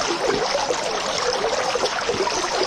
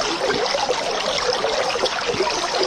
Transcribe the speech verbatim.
(no speech)